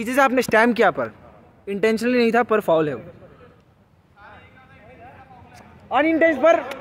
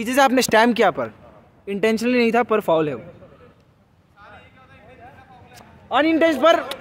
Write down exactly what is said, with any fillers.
पीछे से आपने स्टैम्प किया पर इंटेंशनली नहीं था, पर फाउल है वो। अनइंटेंशनल पर